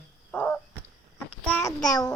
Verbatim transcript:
Oh, akada.